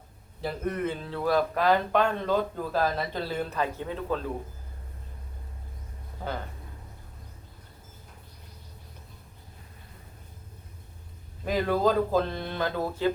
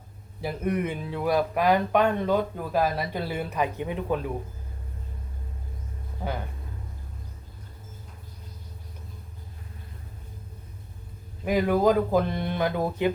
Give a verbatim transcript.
อย่างอื่นอยู่กับการปั้นรถอยู่กับนั้นจนลืมถ่ายคลิปให้ทุกคนดูอ่าไม่รู้ว่าทุกคนมาดูคลิป